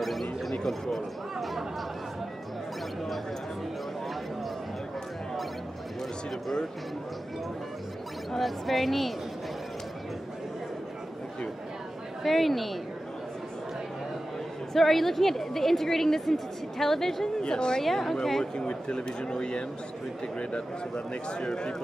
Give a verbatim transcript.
Any, any control. You want to see the bird? Oh, that's very neat. Thank you. Very neat. So are you looking at the integrating this into t televisions? Yes. Or, yeah? Okay. We're working with television O E Ms to integrate that so that next year people